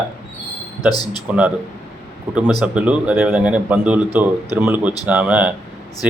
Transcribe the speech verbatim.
దర్శించుకున్నారు. కుటుంబ సభ్యులు అదేవిధంగానే బంధువులతో తిరుమలకు వచ్చిన ఆమె శ్రీ